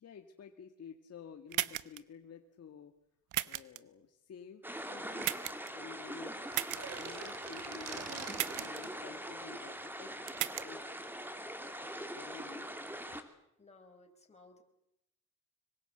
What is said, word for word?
Yeah, it's quite tasty. It's uh, you know decorated with uh, uh, save and you know onions and uh, garlic also on top of it. It's quite tasty. What do you think? Now it's mouth